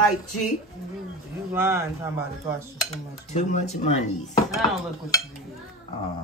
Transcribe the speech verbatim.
Like G. You, you lying talking about it costs you too much money. Too much monies. I don't look what you did. Uh,